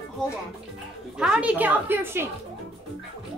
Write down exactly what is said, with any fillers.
Hold on. How do you get up your sheep?